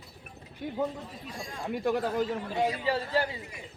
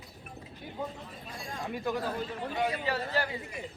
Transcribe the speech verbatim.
আমি তোকে তখন